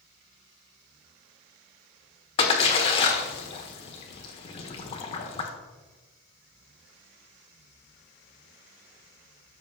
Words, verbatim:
(no speech)